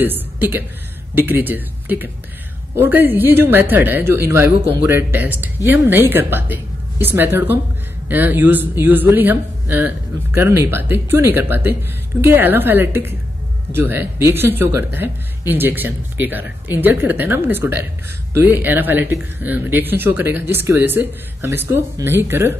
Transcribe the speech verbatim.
ठीक है, डिक्रीजेस, ठीक है। और गाइस ये जो मेथड है, जो इन वाइवो कॉन्ग्रुएंट टेस्ट, ये हम नहीं कर पाते। इस मेथड को हम यूज यूजुअली हम आ, कर नहीं पाते। क्यों नहीं कर पाते? क्योंकि एनाफाइलेक्टिक जो है रिएक्शन शो करता है इंजेक्शन के कारण। इंजेक्ट करते हैं ना हम इसको डायरेक्ट, तो ये एनाफाइलेक्टिक रिएक्शन शो करेगा, जिसकी वजह से हम इसको नहीं कर